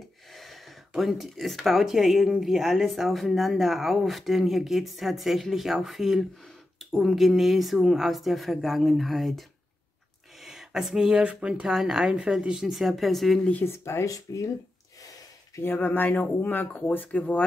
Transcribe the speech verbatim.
Und es baut ja irgendwie alles aufeinander auf, denn hier geht es tatsächlich auch viel um Genesung aus der Vergangenheit. Was mir hier spontan einfällt, ist ein sehr persönliches Beispiel. Ich bin ja bei meiner Oma groß geworden.